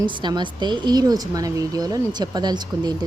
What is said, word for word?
Friends నమస్తే. ఈరోజు మన వీడియోలో నేను చెప్పదలుచుకుంది ఏంటి